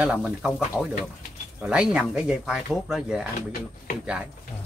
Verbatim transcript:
là mình không có hỏi được, rồi lấy nhầm cái dây phai thuốc đó về ăn bị tiêu chảy.